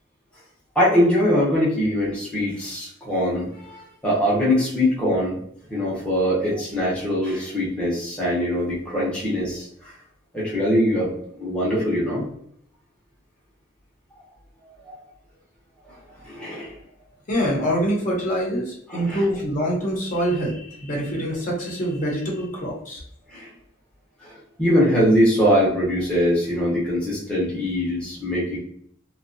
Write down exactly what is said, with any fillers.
I enjoy organic events, sweets, corn, uh, organic sweet corn, you know, for its natural sweetness and, you know, the crunchiness. It's really uh, wonderful, you know. Yeah, and organic fertilizers improve long-term soil health, benefiting successive vegetable crops. Even healthy soil produces, you know, the consistent yields, making